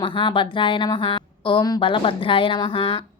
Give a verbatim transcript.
మహాభద్రాయ నమః. ఓం బలభద్రాయ నమః.